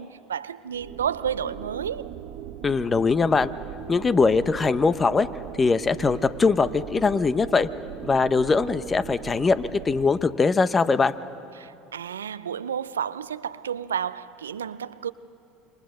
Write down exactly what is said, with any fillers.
và thích nghi tốt với đổi mới. Ừ, đồng ý nha bạn. Những cái buổi thực hành mô phỏng ấy thì sẽ thường tập trung vào cái kỹ năng gì nhất vậy? Và điều dưỡng thì sẽ phải trải nghiệm những cái tình huống thực tế ra sao vậy bạn? À, buổi mô phỏng sẽ tập trung vào kỹ năng cấp cứu